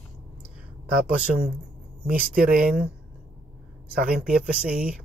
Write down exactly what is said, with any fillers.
Tapos yung Misty rin sa aking T F S A